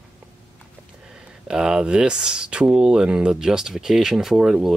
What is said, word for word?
Uh, this tool and the justification for it will